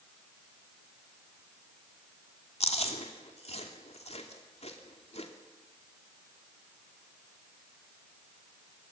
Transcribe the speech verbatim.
(no speech)